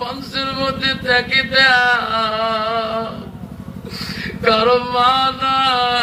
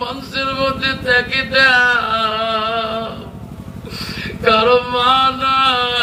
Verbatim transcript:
মঞ্চের মধ্যে থাকি কারো মা না